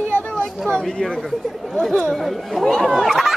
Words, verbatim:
The other one comes.